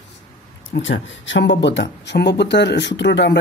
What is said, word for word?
আচ্ছা, সম্ভাব্যতা সম্ভাব্যতার সূত্রটা আমরা